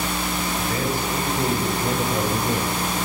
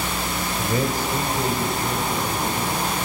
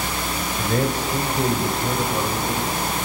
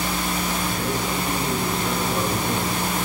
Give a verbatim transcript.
Red Street Railway